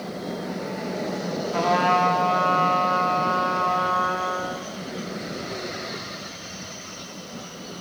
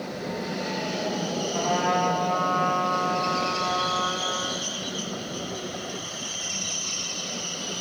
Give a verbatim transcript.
(no speech)